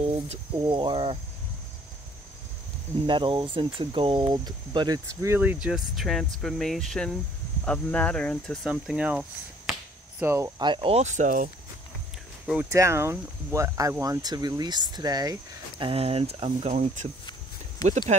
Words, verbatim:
gold or metals into gold, but it's really just transformation of matter into something else. So I also wrote down what I want to release today, and I'm going to, with the pen